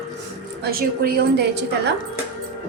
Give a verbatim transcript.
अशी उकळी येऊन द्यायची त्याला.